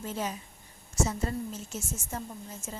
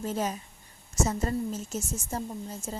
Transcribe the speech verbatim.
Beda. Pesantren memiliki sistem pembelajaran